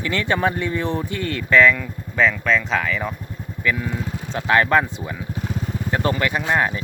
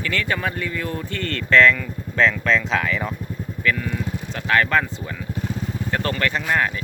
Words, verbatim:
ทีนี้จะมารีวิวที่แปลงแบ่งแปลงขายเนาะเป็นสไตล์บ้านสวนจะตรงไปข้างหน้านี่